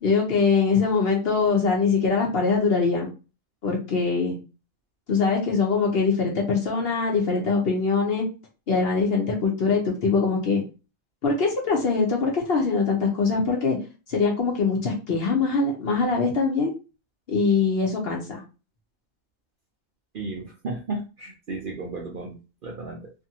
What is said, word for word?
Yo digo que en ese momento, o sea, ni siquiera las parejas durarían, porque tú sabes que son como que diferentes personas, diferentes opiniones y además diferentes culturas y tu tipo como que, ¿por qué siempre haces esto? ¿Por qué estás haciendo tantas cosas? Porque serían como que muchas quejas más a la, más a la vez también y eso cansa. Y sí, sí, concuerdo completamente.